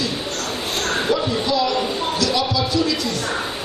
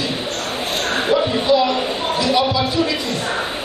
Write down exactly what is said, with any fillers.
what we call the opportunities